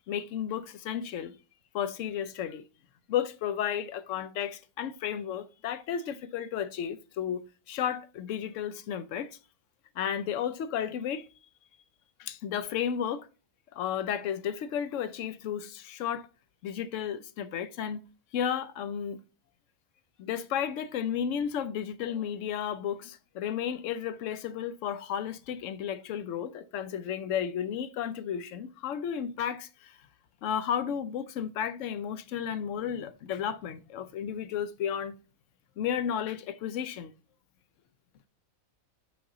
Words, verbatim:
making books essential for serious study. Books provide a context and framework that is difficult to achieve through short digital snippets, and they also cultivate the framework uh, that is difficult to achieve through short digital snippets. And here, um, despite the convenience of digital media, books remain irreplaceable for holistic intellectual growth, considering their unique contribution. How do impacts uh, how do books impact the emotional and moral development of individuals beyond mere knowledge acquisition?